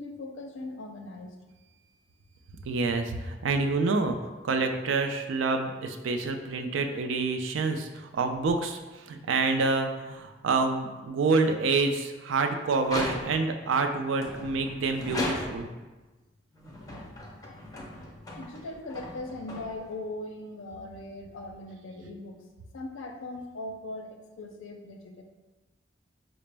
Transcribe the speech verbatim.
Yes, and you know, collectors love special printed editions of books and uh, uh, gold age hardcovers and artwork make them beautiful. Digital collectors enjoy owning uh, rare or limited ebooks. Some platforms offer exclusive digital